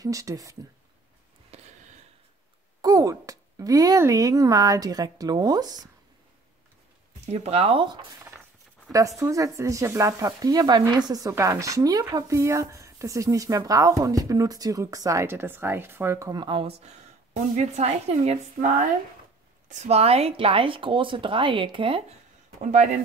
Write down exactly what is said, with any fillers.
den Stiften. Gut, wir legen mal direkt los. Ihr braucht das zusätzliche Blatt Papier. Bei mir ist es sogar ein Schmierpapier, das ich nicht mehr brauche, und ich benutze die Rückseite. Das reicht vollkommen aus. Und wir zeichnen jetzt mal zwei gleich große Dreiecke. Und bei den